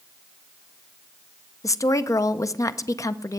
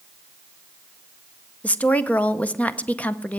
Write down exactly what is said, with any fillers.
The Story Girl was not to be comforted